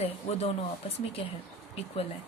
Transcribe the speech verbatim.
वो दोनों आपस में क्या है, इक्वल है।